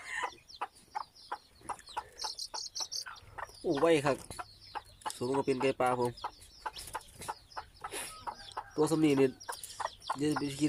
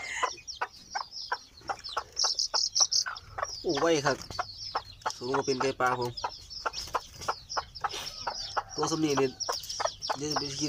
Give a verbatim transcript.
โอ้ไว้ครับสูงกว่าเป็นไก่ปลาผมตัวสำนีนี่นี่